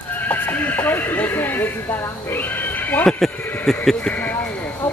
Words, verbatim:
What?